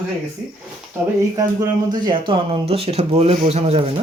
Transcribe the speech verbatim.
হয়ে গেছি। তবে এই কাজগুলোর মধ্যে যে এত আনন্দ সেটা বলে বোঝানো যাবে না।